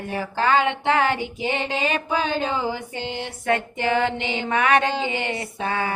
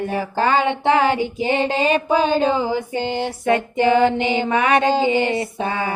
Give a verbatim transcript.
કાળ તારી કેડે પડ્યો છે, સત્યને માર્ગે સા